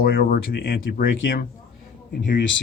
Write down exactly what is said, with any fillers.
all the way over to the antebrachium, and here you see